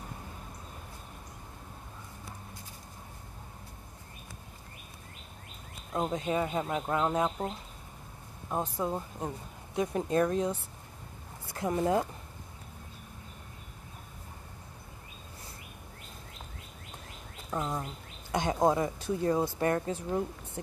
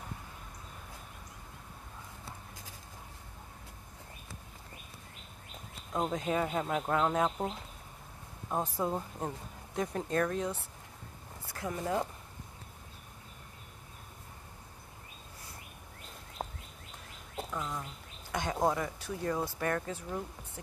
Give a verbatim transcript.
Over here I have my ground apple, also in different areas. It's coming up. Um, I had ordered two-year-old asparagus root.